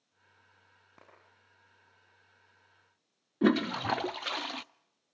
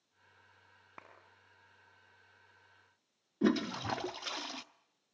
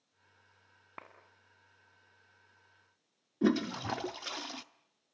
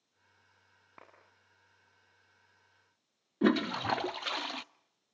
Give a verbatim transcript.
(no speech)